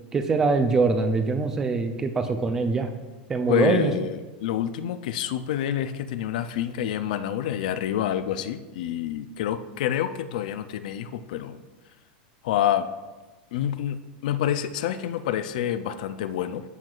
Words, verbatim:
¿Qué será del Jordan? Yo no sé qué pasó con él ya. Se mudó y no Pues sé. lo último que supe de él es que tenía una finca allá en Manaure, allá arriba, algo así. Y creo, creo que todavía no tiene hijos, pero joa, mm, mm, me parece, ¿sabes qué me parece bastante bueno?